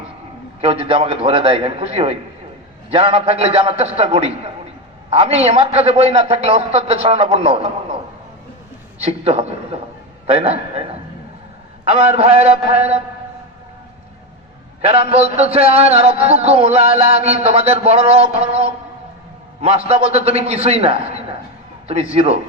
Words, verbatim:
কেউ যদি আমাকে ধরে দেয় আমি খুশি হই, জানা না থাকলে জানার চেষ্টা করি। আমি আমার কাছে বই না থাকলে ওস্তাদদের শরণাপন্ন হই, শিখতে হবে, তাই না? আমার ভাইরা ভাইরা ফেরান বলতেছে আর রব্বুকুমুল আলা, আমি তোমাদের বড় রব। মাস্টার বলতে তুমি কিছুই না, তুমি জিরো।